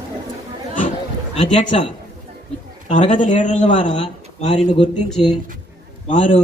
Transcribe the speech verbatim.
అధ్యక్ష, తరగతి లీడర్ల ద్వారా వారిని గుర్తించి వారు